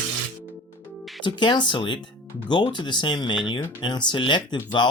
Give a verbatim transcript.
To cancel it, go to the same menu and select the valve